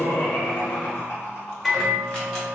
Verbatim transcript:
(no speech)